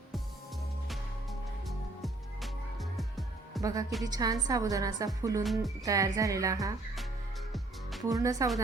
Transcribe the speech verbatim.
बघा किती छान साबुदाणा असा फुलून तयार झालेला हा पूर्ण साबुदाणा